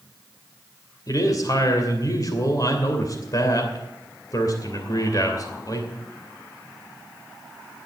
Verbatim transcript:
It is higher than usual, I noticed that, Thurston agreed absently.